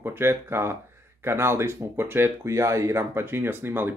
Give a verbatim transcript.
početka kanal gdje smo u početku ja i Rampađinjo snimali